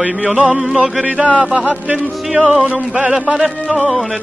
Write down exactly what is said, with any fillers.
Poi mio nonno gridava attenzione, un bel panettone